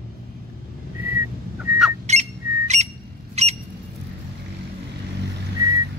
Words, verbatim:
(no speech)